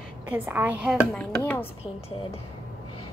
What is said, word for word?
because I have my nails painted.